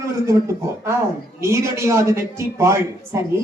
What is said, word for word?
விட்டுக்கோ நீரடியாத நெற்றி பாழ் சரி